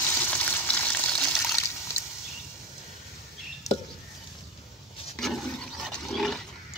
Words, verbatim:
(no speech)